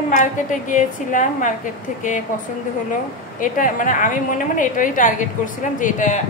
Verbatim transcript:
মার্কেটে গিয়েছিলাম, মার্কেট থেকে পছন্দ হলো এটা, মানে আমি মনে মনে এটাই টার্গেট করছিলাম যে এটা